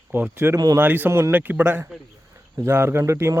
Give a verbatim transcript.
കുറച്ചൊരു മൂന്നാല് ദിവസം മുന്നൊക്കെ ഇവിടെ ജാർഖണ്ഡ് ടീം